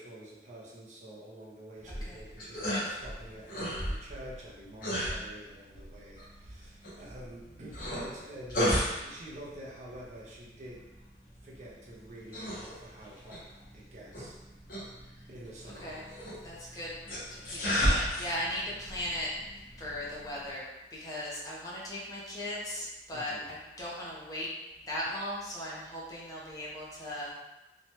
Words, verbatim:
closed person, so along the way she okay. will be stopping at every church, every monastery along the way. Um, but, uh, she loved it, however, she did forget to really look for how hot it gets in the summer. Okay, that's good to keep in mind. Yeah, I need to plan it for the weather because I want to take my kids, but mm-hmm. I don't want to wait that long, so I'm hoping they'll be able to